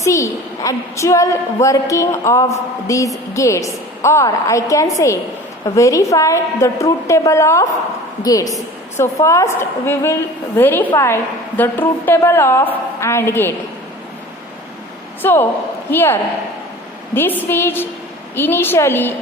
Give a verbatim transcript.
see actual working of these gates, or I can say verify the truth table of gates. So first we will verify the truth table of AND gate. So here this switch initially